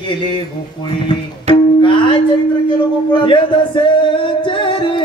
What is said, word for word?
केले गोकुळी काय चरित्र केलं गोकुळा